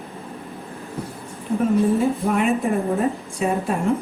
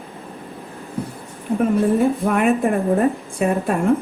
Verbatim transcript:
അപ്പോൾ നമ്മളിതിൽ വാഴത്തട കൂടെ ചേർത്താണ്